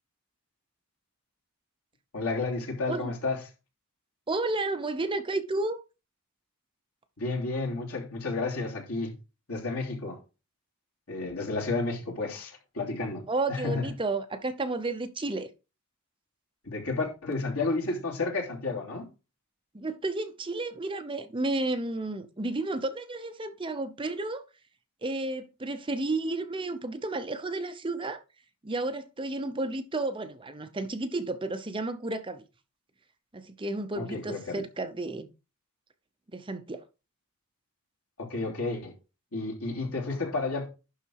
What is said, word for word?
Hola Gladys, ¿qué tal? ¿Cómo Hol- estás? Hola, muy bien acá, ¿y tú? Bien, bien, muchas, muchas gracias aquí desde México, eh, desde la Ciudad de México, pues, platicando. Oh, qué bonito. Acá estamos desde Chile. ¿De qué parte de Santiago dices? No, cerca de Santiago, ¿no? Yo estoy en Chile, mira, me, me, mm, viví un montón de años en Santiago, pero eh, preferí irme un poquito más lejos de la ciudad y ahora estoy en un pueblito, bueno, igual no es tan chiquitito, pero se llama Curacaví. Así que es un Ok, pueblito Curacaví. cerca de, de Santiago. Ok, ok. ¿Y, y, y te fuiste para allá?